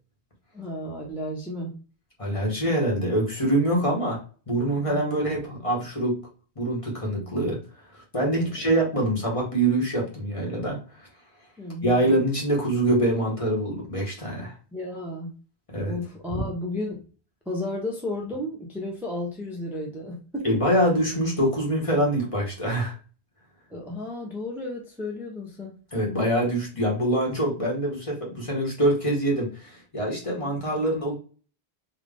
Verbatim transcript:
Ha, alerji mi? Alerji herhalde. Öksürüğüm yok ama burnum falan böyle hep hapşuruk, burun tıkanıklığı. Ben de hiçbir şey yapmadım. Sabah bir yürüyüş yaptım yaylada. Hı hı. Yaylanın içinde kuzu göbeği mantarı buldum. Beş tane. Ya Evet. of, aa, bugün pazarda sordum, kilosu altı yüz liraydı. E, bayağı düşmüş. dokuz bin falan ilk başta. Ha doğru, evet, söylüyordun sen. Evet, bayağı düştü. Ya bulan çok. Ben de bu sefer bu sene üç dört kez yedim. Ya işte mantarların o